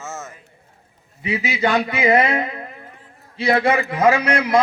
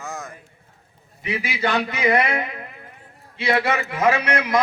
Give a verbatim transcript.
दीदी जानती है कि अगर घर में